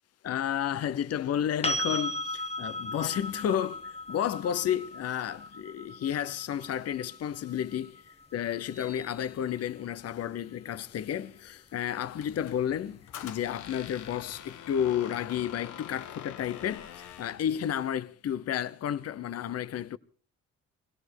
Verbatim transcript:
আহ, যেটা বললেন এখন বসের তো বস বসই he has some certain responsibility, সেটা উনি আদায় করে নেবেন ওনার সাবঅর্ডিনেটের কাছ থেকে। আহ, আপনি যেটা বললেন যে আপনাদের বস একটু রাগী বা একটু কাঠখোট্টা টাইপের, এইখানে আমার একটু কন্ট্রা মানে আমার এখানে একটু